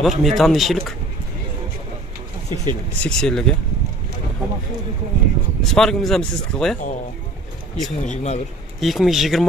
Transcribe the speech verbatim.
Var metan nechlik? seksen lik. Sparkimiz ham sizniki qo'ya? ikki ming yigirma bir. ikki ming yigirma